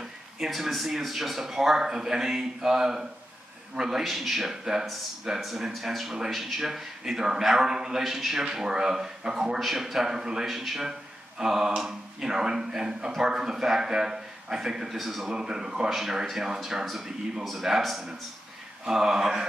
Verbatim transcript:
Intimacy is just a part of any uh, relationship that's that's an intense relationship, either a marital relationship or a, a courtship type of relationship. Um, you know, and, and apart from the fact that I think that this is a little bit of a cautionary tale in terms of the evils of abstinence. Um,